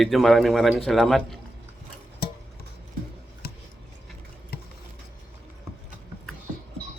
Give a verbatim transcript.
Video, maraming maraming salamat.